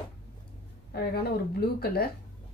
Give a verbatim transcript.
அழகான ஒரு blue colour